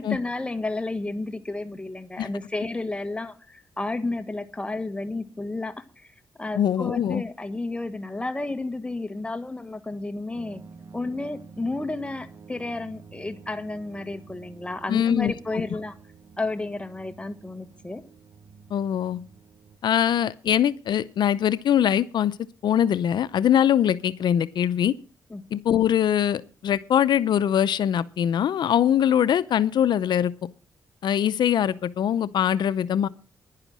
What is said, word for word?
அடுத்த ம். நாள் எங்களால எந்திரிக்கவே முடியலங்க. அந்த சேருல எல்லாம் ஆடுனதுல கால் வலி ஃபுல்லா. அப்போ வந்து ஓ! ஐய்யய்யோ! இது நல்லா தான் இருந்தது. இருந்தாலும் நம்ம கொஞ்சம் இனிமே ஒண்ணு மூடுன திரையரங் இ அரங்கம் மாரி இருக்கும் இல்லைங்களா? அந்த ம். மாரி ஆமா. போயிரலாம். அப்படிங்கிற மாரி தான் தோணுச்சு. ஓ! ஆ எனக்கு அ நான் இதுவரைக்கும் லைவ் கான்சர்ட்ஸ் போனதில்ல. அதனால உங்கள கேட்கிறேன் இந்த கேள்வி. ம். இப்போ ஒரு ரெக்கார்டட் ஒரு வெர்ஷன் அப்டின்னா, அவங்களோட கண்ட்ரோல் அதுல இருக்கும். அ இசையா இருக்கட்டும், அவங்க பாடுற விதமா